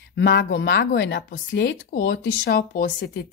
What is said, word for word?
Mago Mago je naposljetku otišao posjetiti